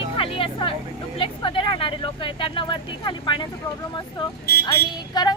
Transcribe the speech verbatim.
खाली असं डुप्लेक्समध्ये राहणारे लोक आहेत, त्यांना वरती खाली पाण्याचा प्रॉब्लेम असतो आणि करंग